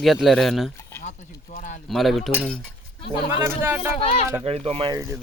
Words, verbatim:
घेतलं रे ना मला भेटू ना सकाळी तो माहिती